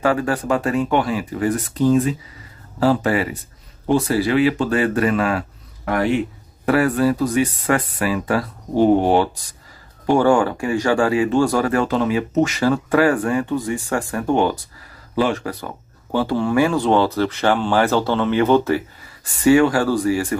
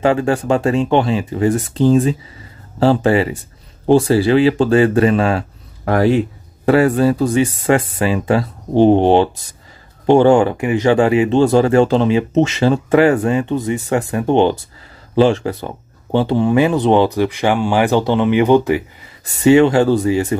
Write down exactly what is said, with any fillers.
metade dessa bateria em corrente, vezes quinze amperes. Ou seja, eu ia poder drenar aí trezentos e sessenta watts por hora, que já daria duas horas de autonomia puxando trezentos e sessenta watts. Lógico, pessoal, quanto menos watts eu puxar, mais autonomia eu vou ter. Se eu reduzir esse